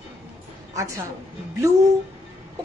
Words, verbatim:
अच्छा, ब्लू